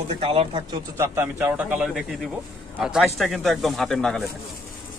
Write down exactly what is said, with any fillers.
মধ্যে কালার থাকছে হচ্ছে চারটা, আমি চারটা কালার দেখিয়ে দিব। আর প্রাইসটা কিন্তু একদম হাতের নাগালে থাকে।